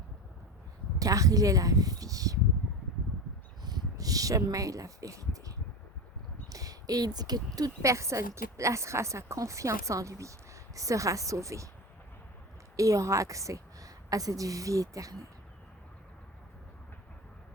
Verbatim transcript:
car il est la vie, chemin et la vérité. Et il dit que toute personne qui placera sa confiance en lui sera sauvée et aura accès à cette vie éternelle.